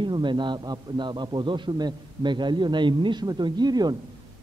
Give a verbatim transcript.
να, να αποδώσουμε μεγαλείο, να υμνήσουμε τον Κύριον